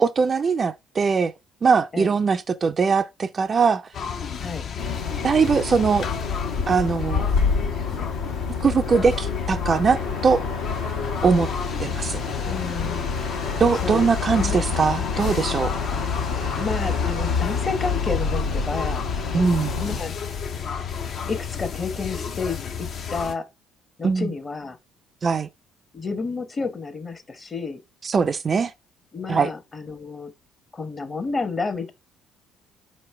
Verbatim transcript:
大人になって、まあ、いろええ。んな人と出会ってから、はい。だいぶその、あの克服できたかなと思ってます。うーん、どどんな感じですか？どうでしょう？まあ、あの、男性関係の面では、うん。まあ、いくつか経験していった後うん。にははい。自分も強くなりましたしそうですね。はい。まあ、あの、こんなもんなんだみ